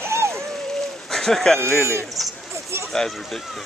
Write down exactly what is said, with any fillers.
Look at Lily. That is ridiculous.